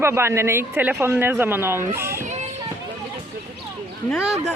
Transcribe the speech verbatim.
Babaannene ilk telefonu ne zaman olmuş? Nerede?